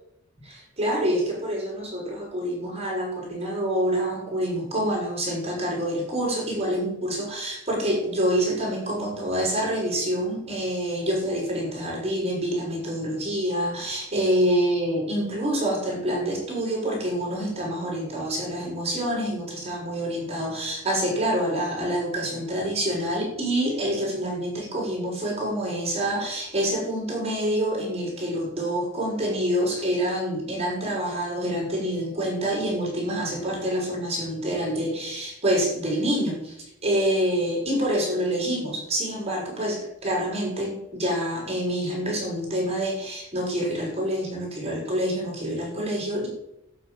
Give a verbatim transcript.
Claro, y es que por eso nosotros acudimos a la coordinadora, acudimos como a la docente a cargo del curso, igual en un curso, porque yo hice también como toda esa revisión, eh, yo fui a diferentes jardines, vi la metodología, eh, incluso hasta el plan de estudio, porque en unos está más orientado hacia las emociones, en otros estaba muy orientado hacia, claro, a la, a la educación tradicional, y el que finalmente escogimos fue como esa ese punto medio en el que los dos contenidos eran, eran trabajados, eran tenidos en cuenta y en últimas hace parte de la formación integral de, pues, del niño. Eh, y por eso lo elegimos. Sin embargo, pues claramente ya eh, mi hija empezó un tema de no quiero ir al colegio, no quiero ir al colegio, no quiero ir al colegio.